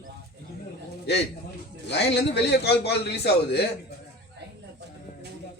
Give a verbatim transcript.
ஏய் லைன்ல இருந்து வெளியே கால் பால் ரிலீஸ் ஆகுது.